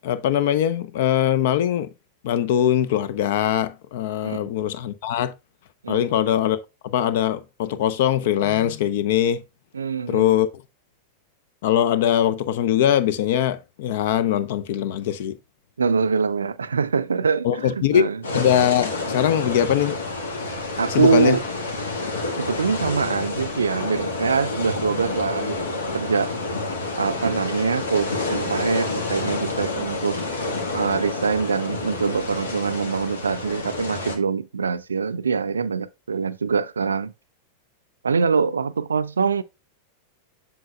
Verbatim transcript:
Apa namanya, eee, maling bantuin keluarga, eee, ngurus anak, paling kalau ada ada apa, ada waktu kosong freelance kayak gini. Mhm. Terus kalau ada waktu kosong juga biasanya ya nonton film aja sih. Nonton film ya. Kalau Masnya sendiri Heeh. ada sekarang lagi apa nih Aku kesibukannya? sebetulnya sama aja sih ya, besok saya sebelas dua belas lah gitu kerja, apa namanya, full time misalnya dispatch untuk, eee, resign dan mencoba peruntungan membangun usaha sendiri, tapi masih belum berhasil. Jadi ya akhirnya banyak freelance juga sekarang. Paling kalau waktu kosong